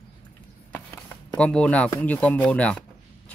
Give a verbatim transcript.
Combo nào cũng như combo nào.